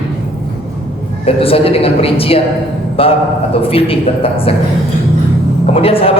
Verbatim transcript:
Tentu saja dengan perincian bab atau fikih tentang zakat. Kemudian sahabat